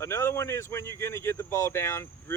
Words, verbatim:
Another one is when you're going to get the ball down real